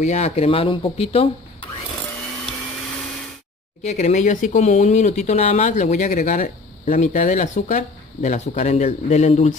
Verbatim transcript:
Voy a cremar un poquito. Que cremé yo así como un minutito nada más. Le voy a agregar la mitad del azúcar. Del azúcar, en del, del endulzante.